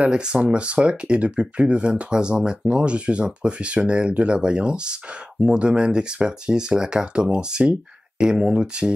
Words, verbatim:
Alexandre Mosrock et depuis plus de vingt-trois ans maintenant, je suis un professionnel de la voyance. Mon domaine d'expertise, c'est la cartomancie et mon outil